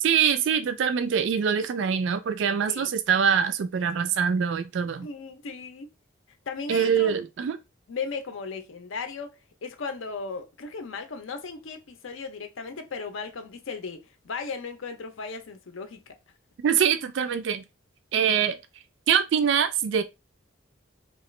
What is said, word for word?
Sí, sí, totalmente. Y lo dejan ahí, ¿no? Porque además los estaba súper arrasando y todo. Mm, sí. También hay otro El... ajá. meme como legendario. Es cuando, creo que Malcolm, no sé en qué episodio directamente, pero Malcolm dice el de, vaya, no encuentro fallas en su lógica. Sí, totalmente. Eh, ¿qué opinas de